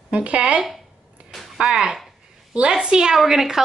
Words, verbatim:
Okay? All right. Let's see how we're going to color